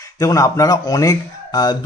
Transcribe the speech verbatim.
দেখুন আপনারা অনেক